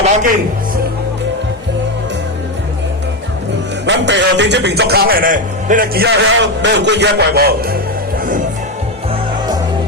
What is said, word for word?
緊，咱白河頂這邊足空的呢，你來記下遐，要有幾隻怪無？